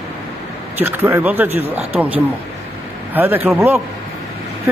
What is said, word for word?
تيقتلوا عباطات تيحطوهم تما. هذاك البلوك